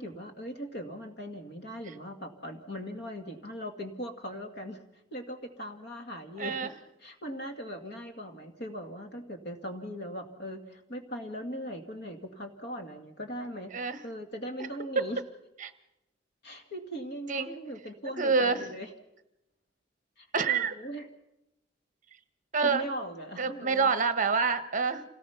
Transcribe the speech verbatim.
อยู่ว่า เอ๊ย ถ้าเกิดว่ามันไปไหนไม่ได้ หรือว่าแบบ อ่า มันไม่รอดจริง ๆ อา เราเป็นพวกเขาแล้วกัน แล้วก็ไปตามล่าหาเหยื่อ เออ มันน่าจะแบบง่ายกว่าไหม? คือแบบว่าถ้าเกิดเป็นซอมบี้แล้วแบบ เออ ไม่ไปแล้วเหนื่อย กูเหนื่อย กูพักก่อน อะไรอย่างเงี้ย ก็ได้ไหม? เออ เออ จะได้ไม่ต้องหนี วิธีงจ่ริาย ง ๆ ก็คือเป็นพวกเดก็คีือ ยวกันไปเลย เออ เออ คิดไม่ออกอะ ก็เออ ไม่รอดแล้ว แบบว่า เออ